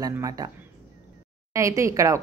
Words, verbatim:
అన్నమాట. అయితే ఇక్కడ